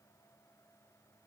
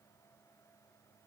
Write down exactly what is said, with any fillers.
(no speech)